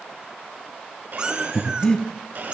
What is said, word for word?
(no speech)